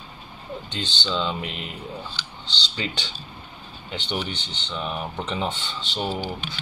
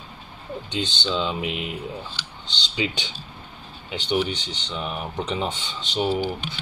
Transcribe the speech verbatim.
this uh, may uh, split as though this is uh, broken off. So